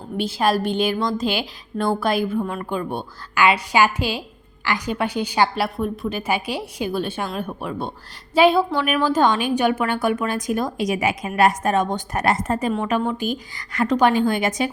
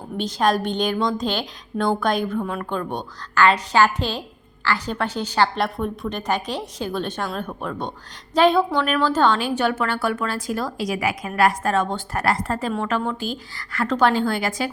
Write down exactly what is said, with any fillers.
বিশাল বিলের মধ্যে নৌকায় ভ্রমণ করব আর সাথে আশেপাশে শাপলা ফুল ফুটে থাকে সেগুলো সংগ্রহ করব। যাই হোক, মনের মধ্যে অনেক জল্পনা কল্পনা ছিল। এই যে দেখেন রাস্তার অবস্থা, রাস্তাতে মোটামুটি হাঁটু পানি হয়ে গেছে।